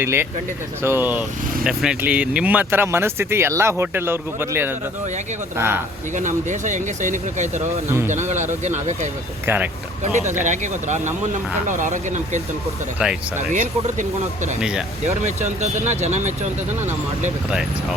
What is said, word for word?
ಇಲ್ಲಿ so definitely ನಿಮ್ಮ ಹತ್ರ ಮನಸ್ಥಿತಿ ಎಲ್ಲಾ ಹೋಟೆಲ್ ಅವ್ರಿಗೂ ಬರಲಿ ಅನ್ನೋದು ಯಾಕೆ ಗೊತ್ತಾ, ಈಗ ನಮ್ಮ ದೇಶ ಹೆಂಗೆ ಸೈನಿಕರು ಕಾಯ್ತಾರೋ ನಮ್ಮ ಜನಗಳ ಆರೋಗ್ಯ ನಾವೇ ಕಾಯ್ಬೇಕು. ಕರೆಕ್ಟ್, ಖಂಡಿತ ಸರ್. ಯಾಕೆ ಗೊತ್ತಾ, ನಮ್ಮನ್ನ ನಂಬ್ಕೊಂಡು ಅವ್ರ ಆರೋಗ್ಯ ನಮ್ಮ ಕೈಲಿ ತಂದು ಕೊಡ್ತಾರೆ. Right sir. ಏನ್ ಕೊಟ್ಟರು ತಿನ್ಕೊಂಡು ಹೋಗ್ತಾರೆ. ನಿಜ. ದೇವ್ರ ಮೆಚ್ಚುವಂಥದ್ದನ್ನ ಜನ ಮೆಚ್ಚುವಂಥದ್ದನ್ನ ನಾವು ಮಾಡಲೇಬೇಕು. ರೈಟ್.